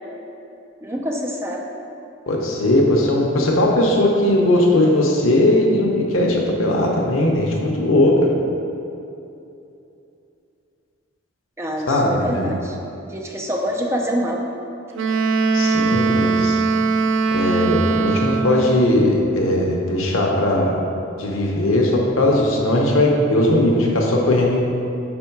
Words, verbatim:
Nunca se sabe. Pode ser, pode ser, um, pode ser até uma pessoa que não gostou de você e, e quer te atropelar também. Tem gente muito louca, Ah, isso é sabe? verdade. Gente que só gosta de fazer o mal. Sim, mas é, também a gente não pode é, deixar pra, de viver só por causa disso. Senão a gente vai, Deus me livre, ficar só correndo